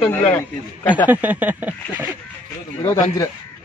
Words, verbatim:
இருபத்தஞ்சு